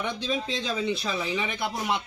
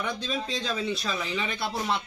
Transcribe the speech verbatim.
Order দিবেন পেয়ে যাবেন ইনশাআল্লাহ। ইনারে কাপড় মাত্র